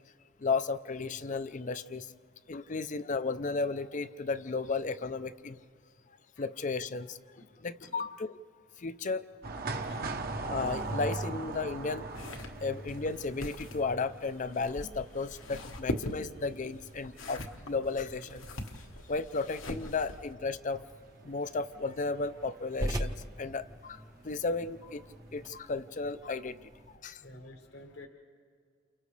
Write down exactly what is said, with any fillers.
loss of traditional industries, increase in uh, vulnerability to the global economic in fluctuations. The key to future uh, lies in the Indian uh, Indians' ability to adapt and a balanced approach that maximize the gains and of globalization while protecting the interest of most of vulnerable populations and uh, preserving it, its cultural identity. Yeah, it's time to